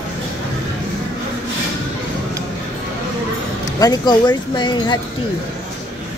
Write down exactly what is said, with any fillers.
Aniko, where's my hot tea?